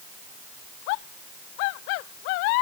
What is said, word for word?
(no speech)